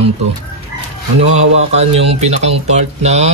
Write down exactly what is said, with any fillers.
to. Ano hawakan yung pinakang part na